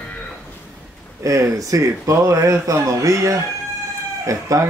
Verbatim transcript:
Eh, sí, todas estas novillas están